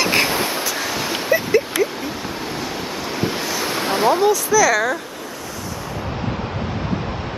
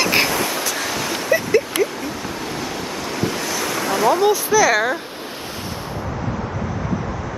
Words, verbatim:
I'm almost there.